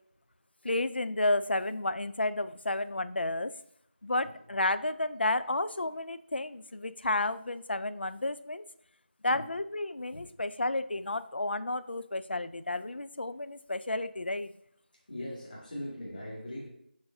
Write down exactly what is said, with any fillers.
placed in the seven wo- inside the seven wonders, but rather than there are so many things which have been seven wonders means there will be many speciality, not one or two speciality, there will be so many speciality, right? Yes, absolutely. I agree.